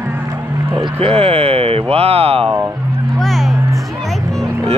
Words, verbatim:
Okay, wow. What? Did you like it? Yeah.